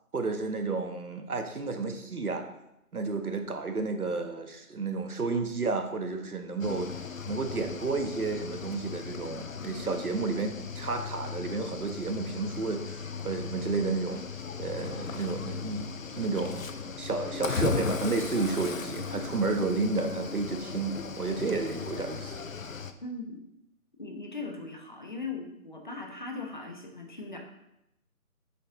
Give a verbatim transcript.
或者是那种爱听个什么戏呀、啊，那就给他搞一个那个那种收音机啊，或者就是能够能够点播一些什么东西的这种小节目，里边插卡的，里边有很多节目评书或者什么之类的那种呃那种那种小小设备嘛，类似于收音机，他出门的时候拎着，他可以一直听，我觉得这也有点意思。嗯，你你这个主意好，因为我爸他就好像喜欢听点